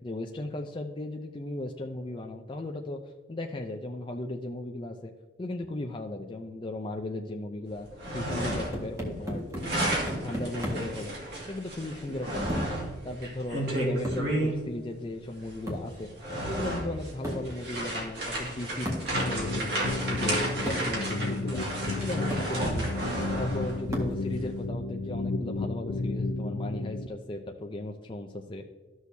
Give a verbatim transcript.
যে western culture দিয়ে যদি তুমি ওয়েস্টার্ন মুভি বানাও তাহলে ওটা তো দেখাই যায়। যেমন হলিউডের যে মুভিগুলো আছে ওগুলো কিন্তু খুবই ভালো লাগে, যেমন ধরো মার্বেলের যে মুভিগুলো কিন্তু খুবই সুন্দর। তারপর ধরো সিরিজের যে সব মুভিগুলো আছে এগুলো কিন্তু অনেক ভালো ভালো মুভিগুলো বানায়। তারপর যদি সিরিজের কথা হতে যে অনেকগুলো ভালো ভালো সিরিজ আছে, তোমার মানি হাইস্ট আছে, তারপর গেম অফ থ্রোনস আছে,